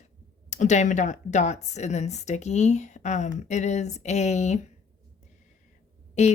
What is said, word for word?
Diamond dot, Dots and then Sticky. Um, it is a